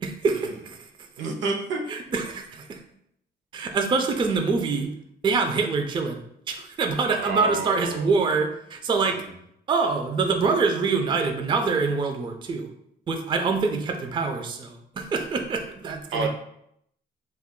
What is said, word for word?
Especially because in the movie, they have Hitler chilling. about, to, about to start his war. So, like, oh, the, the brothers reunited, but now they're in World War Two. With I don't think they kept their powers, so. That's good. Uh,